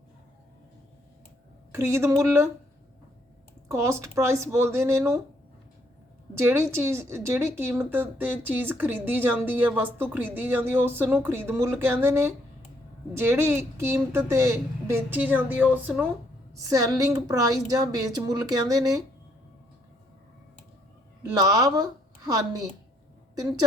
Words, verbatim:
ਖਰੀਦ ਮੁੱਲ cost price ਬੋਲਦੇ ਨੇ ਇਹਨੂੰ। ਜਿਹੜੀ ਚੀਜ਼ ਜਿਹੜੀ ਕੀਮਤ 'ਤੇ ਚੀਜ਼ ਖਰੀਦੀ ਜਾਂਦੀ ਹੈ, ਵਸਤੂ ਖਰੀਦੀ ਜਾਂਦੀ ਹੈ, ਉਸ ਨੂੰ ਖਰੀਦ ਮੁੱਲ ਕਹਿੰਦੇ ਨੇ। ਜਿਹੜੀ ਕੀਮਤ 'ਤੇ ਵੇਚੀ ਜਾਂਦੀ ਹੈ ਉਸ ਨੂੰ ਸੈਲਿੰਗ ਪ੍ਰਾਈਸ ਜਾਂ ਵੇਚ ਮੁੱਲ ਕਹਿੰਦੇ ਨੇ। ਲਾਭ ਹਾਨੀ ਤਿੰਨ ਚਾਰ